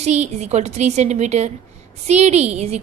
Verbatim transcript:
C is equal to three centimeter. C D is equal